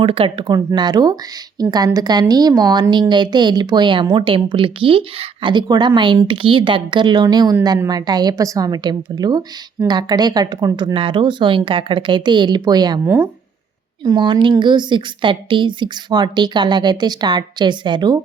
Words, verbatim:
మూడు కట్టుకుంటున్నారు. ఇంకా అందుకని మార్నింగ్ అయితే వెళ్ళిపోయాము టెంపుల్కి. అది కూడా మా ఇంటికి దగ్గరలోనే ఉందన్నమాట అయ్యప్ప స్వామి టెంపుల్. ఇంకా అక్కడే కట్టుకుంటున్నారు. సో ఇంకా అక్కడికైతే వెళ్ళిపోయాము. మార్నింగ్ సిక్స్ థర్టీ సిక్స్ ఫార్టీకి అలాగైతే స్టార్ట్ చేశారు.